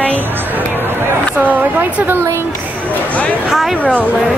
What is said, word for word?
So we're going to the Link High Roller.